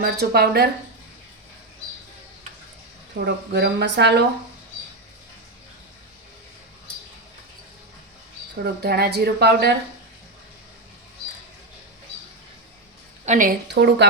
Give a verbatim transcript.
મરચું પાવડર, થોડોક ગરમ મસાલો, થોડોક ધાણા જીરું પાવડર અને થોડુંક